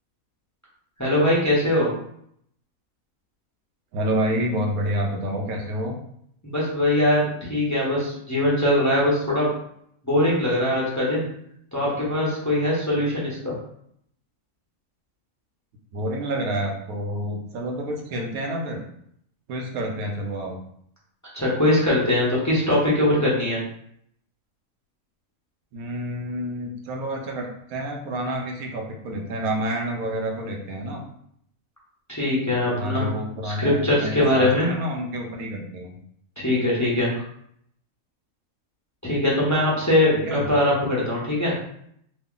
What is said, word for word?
Hello भाई, कैसे हो? हेलो भाई, बहुत बढ़िया। आप बताओ कैसे हो। बस भाई यार, ठीक है। बस जीवन चल रहा है। बस थोड़ा बोरिंग लग रहा है आज का दिन। तो आपके पास कोई है सॉल्यूशन इसका? बोरिंग लग रहा है आपको? चलो तो कुछ खेलते हैं ना फिर। क्विज करते हैं, चलो आओ। अच्छा, क्विज करते हैं तो किस टॉपिक के ऊपर करनी है? हम्म चलो ऐसा करते हैं, पुराना किसी टॉपिक को लेते हैं, रामायण वगैरह को लेते हैं ना। ठीक है, अपना हमारे वो पुराने स्क्रिप्चर्स जितने भी के बारे में। शास्त्र है ना, उनके ऊपर ही करते हैं। ठीक है, ठीक है। ठीक है, तो मैं आपसे ठीक है। प्रारंभ करता हूँ, ठीक है।